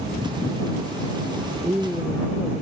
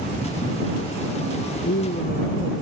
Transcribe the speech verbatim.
Iya,